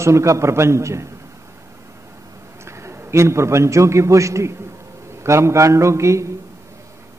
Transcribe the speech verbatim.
उनका प्रपंच है। इन प्रपंचों की पुष्टि, कर्मकांडों की